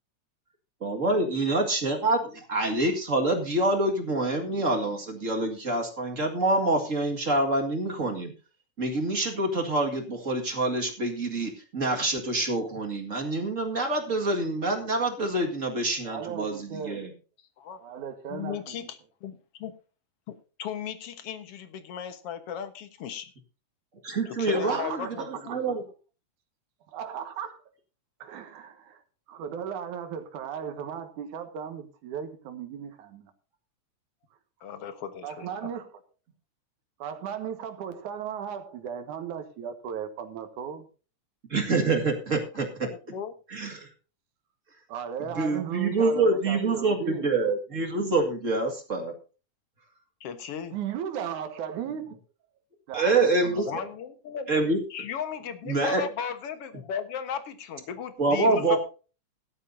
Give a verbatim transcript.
بابا اینا چقدر الکس حالا دیالوگ مهم نی، حالا مثلا دیالوگی که اسپان کرد ما هم مافیاییم شهروندی میکنیم، میگی میشه دو تا تارگت بخوری چالش بگیری نقشتو شو کنی. من نمیدونم نباید بذارین، من نباید بذارید اینا بشینن تو بازی دیگه. میتیک تو, تو میتیک اینجوری بگی من اسنایپرم کیک میشه. خدا لعنتت کنه. من دیشب دارم به چیزایی که تو میگی میخندم. آره خودش من پس من نیستم پشت سر من حرف میزنید هم لاشی یا تو ارفان ناتو. آره دیروز هم میگه دیروز هم میگه اسپر که چی؟ دیروز هم حرف شدید؟ امروز امروز کیو میگه؟ بگو بازه بگو بازی ها نپیچون بگو دیروز